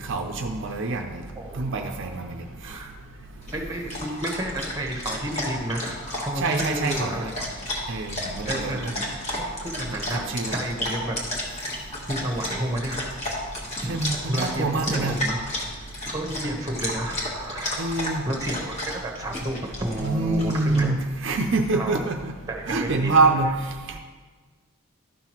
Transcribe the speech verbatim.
เขาชมอะไรอย่างไรเพิ่งไปกับแฟนมาเหมือนกันไม่ไม่ไม่ใช่นะใครเขาที่มีลิงนะใช่ใช่ใช่เขาเลยเออมันได้เลยพูดกันเหมือนกับชื่ออะไรเรียกแบบมีสวรรค์พวกมันเนี่ยน่ากลัวมากเลยนะเขาเสียงสุดเลยนะแล้วเสียงมันก็แบบสามตัวแบบตูขึ้นเลยเห็นภาพเลย